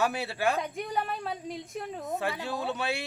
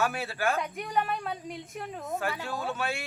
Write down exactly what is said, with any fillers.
ఆ మీదట సజీవులమై నిలిచును సజీవులమై